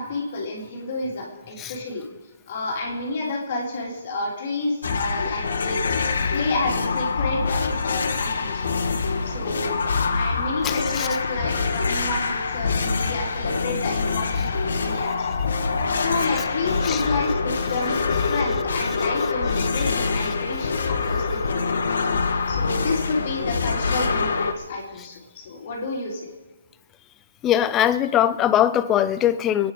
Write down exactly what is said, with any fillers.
people in Hinduism, especially, uh, and many other cultures, uh, trees uh, like they play as sacred uh, items. So, and many festivals like Gangamat Utsav in India celebrate the importance of many trees. So, like trees symbolize wisdom, strength, and life in living and tradition across the world. So, this could be the cultural benefits, I think so. So, what do you say? Yeah, as we talked about the positive thing